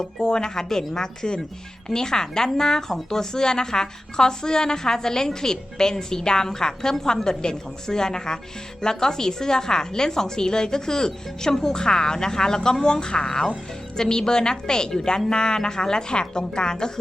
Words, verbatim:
โลโก้นะคะเด่นมากขึ้นอันนี้ค่ะด้านหน้าของตัวเสื้อนะคะคอเสื้อนะคะจะเล่นคลิปเป็นสีดำค่ะเพิ่มความโดดเด่นของเสื้อนะคะแล้วก็สีเสื้อค่ะเล่นสองสีเลยก็คือชมพูขาวนะคะแล้วก็ม่วงขาวจะมีเบอร์นักเตะอยู่ด้านหน้านะคะและแถบตรงกลางก็คือ